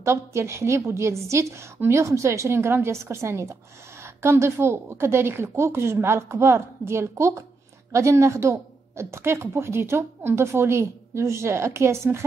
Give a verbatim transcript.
بالضبط ديال الحليب وديال الزيت ومية وخمسة وعشرين غرام ديال السكر سنيده. كنضيفوا كذلك الكوك، جوج معالق كبار ديال الكوك. غادي ناخذوا الدقيق بوحديته ونضيفوا ليه جوج اكياس من